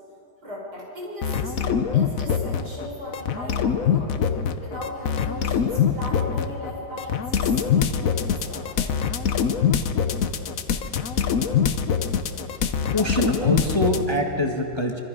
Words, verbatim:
Protecting the system is essential for high growth without having to plan any life balance. Ocean also act as a culture.